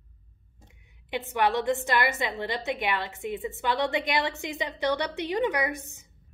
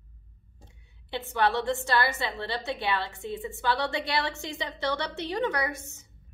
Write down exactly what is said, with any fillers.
It swallowed the stars that lit up the galaxies. It swallowed the galaxies that filled up the universe.